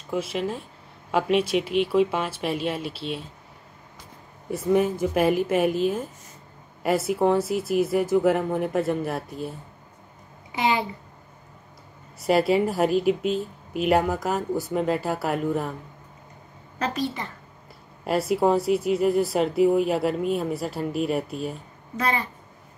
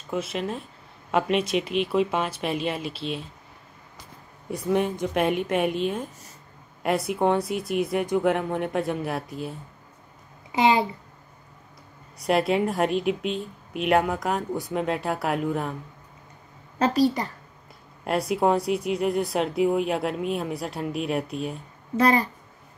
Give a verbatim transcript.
Question है, अपने क्षेत्र की कोई पांच पहेलियाँ लिखिए। इसमें जो पहली पहेली है, ऐसी कौन सी चीज़ है जो गर्म होने पर जम जाती है? एग। सेकंड, हरी डिब्बी पीला मकान उसमें बैठा कालू राम। पपीता। ऐसी कौन सी चीज़ है जो सर्दी हो या गर्मी हमेशा ठंडी रहती है? बर्फ।